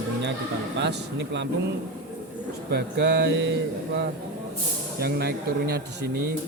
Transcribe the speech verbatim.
pelampungnya kita lepas. Ini pelampung sebagai apa yang naik turunnya di sini